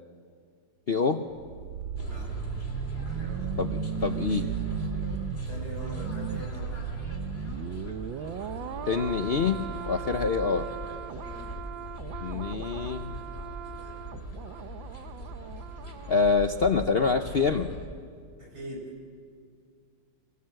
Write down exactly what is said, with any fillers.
في او. طب طب اي ان اي واخرها اي ار. ني آه استنى تقريبا عرفت. في ام.